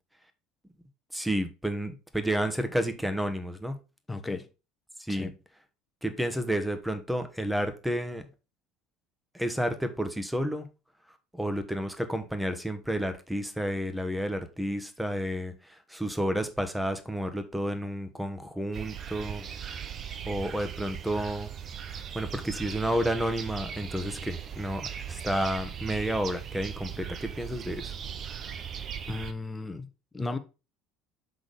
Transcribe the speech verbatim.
Sí, pues, pues llegaban a ser casi que anónimos, ¿no? Ok, Sí. sí. ¿Qué piensas de eso? De pronto, ¿el arte es arte por sí solo? ¿O lo tenemos que acompañar siempre del artista, de la vida del artista, de sus obras pasadas, como verlo todo en un conjunto? O, o de pronto, bueno, porque si es una obra anónima, entonces ¿qué? No, está media obra, queda incompleta. ¿Qué piensas de eso? Mm, no,